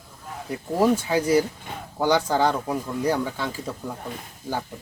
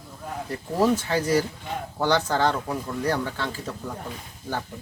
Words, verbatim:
যে কোন সাইজের কলার চারা রোপণ করলে আমরা কাঙ্ক্ষিত ফলাফল লাভ করব।